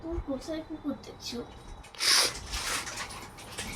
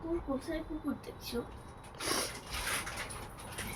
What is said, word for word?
কোথায় কুকুর দেখছো?